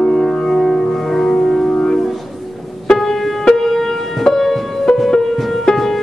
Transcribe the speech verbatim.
(no speech)